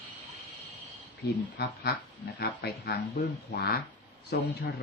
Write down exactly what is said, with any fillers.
พิมพ์พระพักตร์นะครับไปทางเบื้องขวาทรงฉ